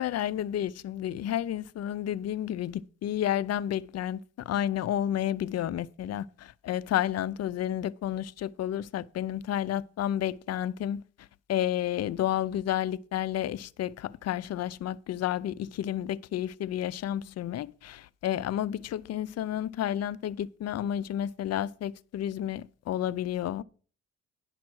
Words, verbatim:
Aynı değil şimdi. Her insanın dediğim gibi gittiği yerden beklentisi aynı olmayabiliyor mesela. E, Tayland özelinde konuşacak olursak benim Tayland'dan beklentim e, doğal güzelliklerle işte ka- karşılaşmak, güzel bir iklimde keyifli bir yaşam sürmek. E, ama birçok insanın Tayland'a gitme amacı mesela seks turizmi olabiliyor.